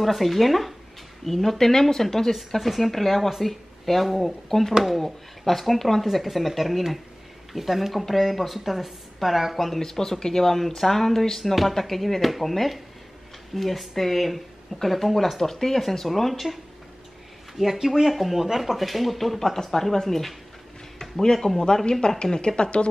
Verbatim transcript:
Ahora se llena y no tenemos, entonces casi siempre le hago así. Le hago, compro, las compro antes de que se me terminen. Y también compré bolsitas para cuando mi esposo que lleva un sándwich, no falta que lleve de comer. Y este, que le pongo las tortillas en su lonche. Y aquí voy a acomodar porque tengo todo patas para arriba, miren. Voy a acomodar bien para que me quepa todo.